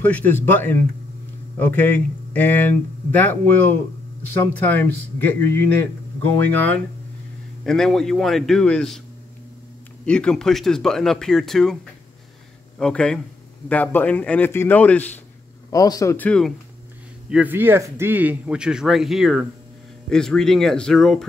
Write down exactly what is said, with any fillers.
push this button, okay, and that will sometimes get your unit going on. And then what you want to do is you can push this button up here too, okay, that button. And if you notice also too, your V F D, which is right here, is reading at zero percent.